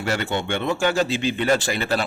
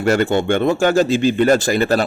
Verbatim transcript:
nagre-recover, huwag ka agad ibibilad sa initan ng